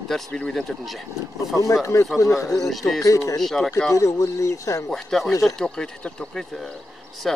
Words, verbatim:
دارت بالودان تتنجح بفضل بفضل المجلس والشركه هو اللي ساهم وحتى حتى التوقيت حتى التوقيت